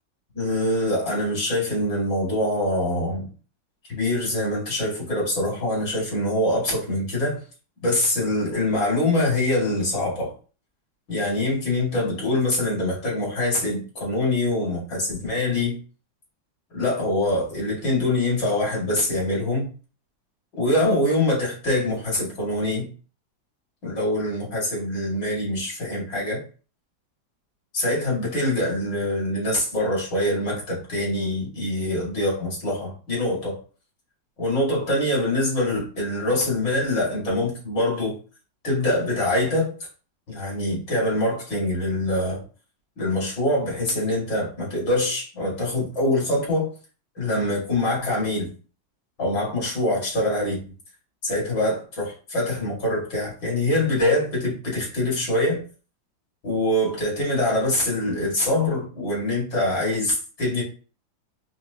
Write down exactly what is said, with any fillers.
أه، لا أنا مش شايف إن الموضوع كبير زي ما أنت شايفه كده بصراحة. أنا شايف إن هو أبسط من كده، بس ال- المعلومة هي اللي صعبة. يعني يمكن أنت بتقول مثلا أنت محتاج محاسب قانوني ومحاسب مالي. لا، هو الاتنين دول ينفع واحد بس يعملهم. ويا- ويوم ما تحتاج محاسب قانوني، لو المحاسب المالي مش فاهم حاجة، ساعتها بتلجأ ل- لناس بره شوية، المكتب تاني يقضي لك مصلحة. دي نقطة. والنقطة التانية بالنسبة لل- لرأس المال، لا أنت ممكن برضو تبدأ بدعايتك. يعني تعمل ماركتينج لل- للمشروع، بحيث إن أنت ما تقدرش تاخد أول خطوة إلا لما يكون معاك عميل أو معاك مشروع هتشتغل عليه. ساعتها بقى تروح فاتح المقر بتاعك. يعني هي البدايات بت- بتختلف شوية، وبتعتمد على بس ال- الصبر، وإن أنت عايز تبني